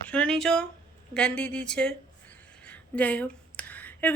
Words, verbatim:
শুনে নিয়েছ, জ্ঞান দিয়ে দিয়েছে। যাই হোক,